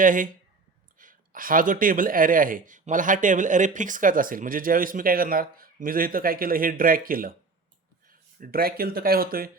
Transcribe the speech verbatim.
आहे हा जो टेबल ॲरे आहे मला हा टेबल ॲरे फिक्स करायचा असेल म्हणजे ज्यावेळेस मी काय करणार मी जर इथं काय केलं हे ड्रॅग केलं ड्रॅग केलं तर काय होतंय